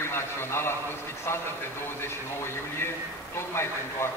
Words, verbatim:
național a fost fixată pe douăzeci și nouă iulie, tocmai pentru a